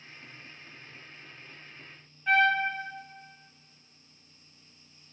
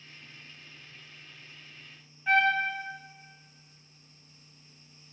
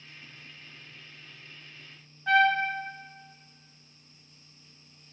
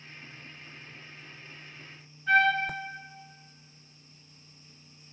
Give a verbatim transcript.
(no speech)